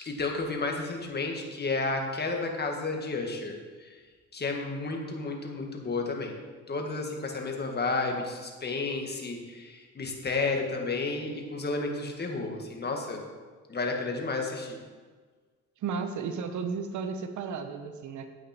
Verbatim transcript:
E tem o que eu vi mais recentemente, que é A Queda da Casa de Usher, que é muito, muito, muito boa também. Todas assim com essa mesma vibe de suspense, mistério também e com os elementos de terror. Assim, nossa, vale a pena demais assistir. Que massa. E são todas histórias separadas, assim, né?